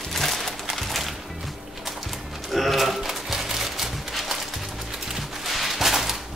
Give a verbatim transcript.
Uh.